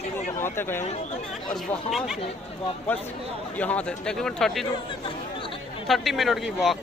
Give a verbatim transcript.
मैं वहाँ तक गया हूँ और वहाँ से वापस यहाँ से तकरीबन थर्टी टू थर्टी मिनट की वॉक